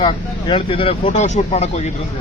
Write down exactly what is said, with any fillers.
ಹೇಳ್ತಿದ್ದಾರೆ photo shoot ಮಾಡಕ್ ಹೋಗಿದ್ರು.